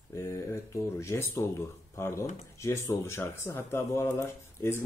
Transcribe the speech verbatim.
Ee, evet doğru. Jest oldu. Pardon. Jest oldu şarkısı. Hatta bu aralar Ezgi